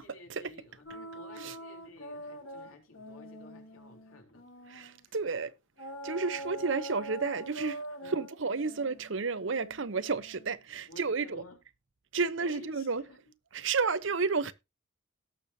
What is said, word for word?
对对对，但是国外的电影还就是还挺多，而且都还挺好看的。对，就是说起来《小时代》，就是很不好意思的承认，我也看过《小时代》，就有一种，真的是就有一种，是吧？就有一种。